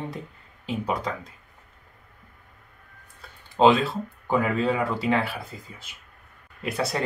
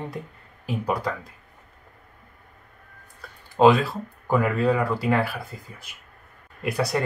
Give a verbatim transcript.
importante. Os dejo con el vídeo de la rutina de ejercicios. Esta serie